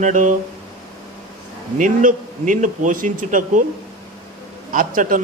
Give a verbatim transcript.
నిన్ను నిన్ను పోషించుటకు అచ్చట